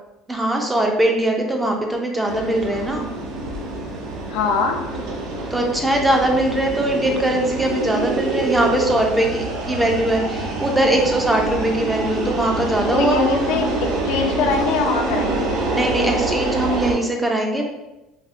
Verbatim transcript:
हाँ, सौ रुपए इंडिया के तो वहां पे तो हमें ज्यादा मिल रहे हैं ना। हाँ। तो अच्छा है, ज्यादा मिल रहे हैं तो इंडियन करेंसी के हमें ज्यादा मिल रहे हैं। यहाँ पे सौ रुपए की, की वैल्यू है, उधर एक सौ साठ रुपए की वैल्यू है, तो वहां का ज्यादा तो हुआ। यहीं से एक्सचेंज कराएंगे या वहाँ कराएंगे? नहीं नहीं, एक्सचेंज हम यहीं से कराएंगे।